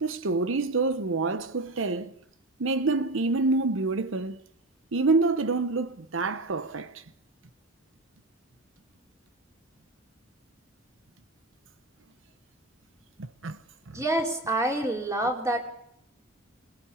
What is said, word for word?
The stories those walls could tell make them even more beautiful, even though they don't look that perfect. Yes, I love that